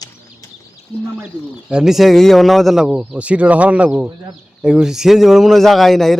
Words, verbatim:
নিচে ইয়ে অন্য লাগবো সিট ওটা হরান লাগবো সিএনজি মনে হয় জায়গায় নাই